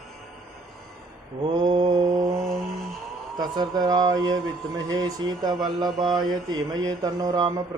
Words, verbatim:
ओम तत्सर्वराय विद्महे सीतावल्लभाय धीमहि तन्नो राम